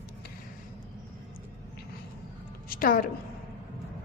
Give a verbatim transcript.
star